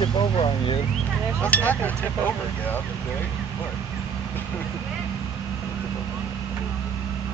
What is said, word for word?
Trip over on you. Yeah, she's not going to tip over. Yeah, okay. What?